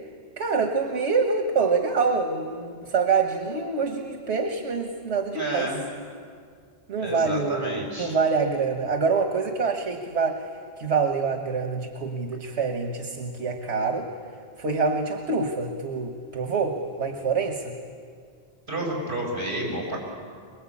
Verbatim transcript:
Cara, comi, pô, legal. Um salgadinho, um gostinho de peixe, mas nada demais. É, Não vale, o- não exatamente. vale a grana. Agora, uma coisa que eu achei que, va que valeu a grana de comida diferente, assim, que é caro, foi realmente a trufa. Tu provou lá em Florença? Prov- Provei, bom pra